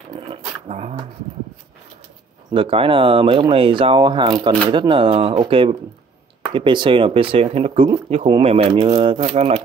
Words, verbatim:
Đó. Được cái là mấy ông này giao hàng cần thì rất là ok. Cái pê xê là pê xê thấy nó cứng chứ không có mềm mềm như các, các loại